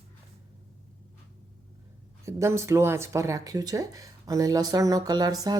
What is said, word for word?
એકદમ સ્લો આંચ પર રાખ્યું છે અને લસણનો કલર સાવ